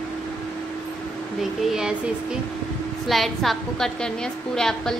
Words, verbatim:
देखिए ये ऐसे इसकी स्लाइड्स आपको कट करनी है पूरे एप्पल